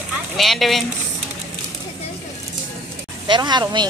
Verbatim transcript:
Mandarins. They don't have the wings.